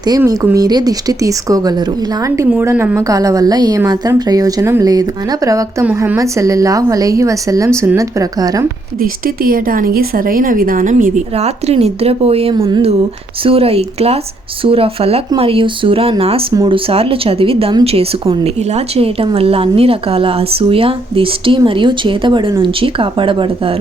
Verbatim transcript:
మీకు మీరే దిష్టి తీసుకోగలరు. ఇలాంటి మూఢనమ్మకాల వల్ల ఏమాత్రం ప్రయోజనం లేదు. మన ప్రవక్త ముహమ్మద్ సల్లల్లాహు అలైహి వసల్లం సున్నత్ ప్రకారం దిష్టి తీయడానికి సరైన విధానం ఇది. రాత్రి నిద్రపోయే ముందు సూరా ఇఖ్లాస్, సూరా ఫలక్ మరియు సూరా నాస్ మూడు సార్లు చదివి దమ్ చేసుకోండి. ఇలా చేయటం వల్ల అన్ని రకాల అసూయ, దిష్టి మరియు చేతబడు నుంచి కాపాడబడతారు.